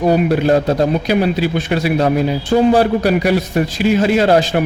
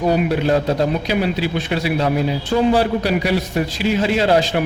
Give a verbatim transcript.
ओम बिरला तथा मुख्यमंत्री पुष्कर सिंह धामी ने सोमवार को कनखल स्थित श्री हरिहर आश्रम